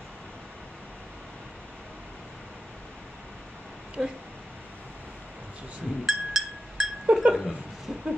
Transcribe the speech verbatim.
对。就是。